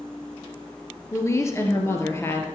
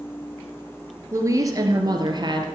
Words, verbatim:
Louise and her mother had